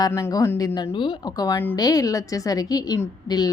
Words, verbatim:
కారణంగా ఉండిందండి. ఒక వన్ డే వెళ్ళొచ్చేసరికి ఇంటి